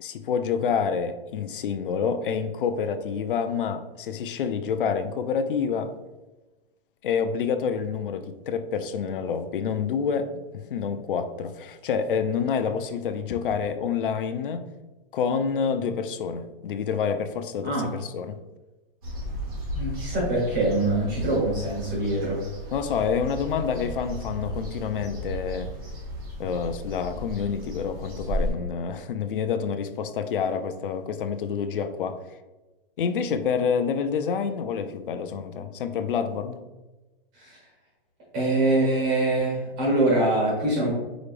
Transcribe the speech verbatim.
si può giocare in singolo e in cooperativa, ma se si sceglie di giocare in cooperativa è obbligatorio il numero di tre persone nella lobby, non due, non quattro. Cioè eh, non hai la possibilità di giocare online con due persone, devi trovare per forza la terza ah. persona. Non si sa perché, non ci trovo un senso dietro. Non lo so, è una domanda che i fan fanno continuamente uh, sulla community, però a quanto pare non, non viene data una risposta chiara a questa, questa metodologia qua. E invece per level design, qual è il più bello secondo te? Sempre Bloodborne? Eh, allora, qui sono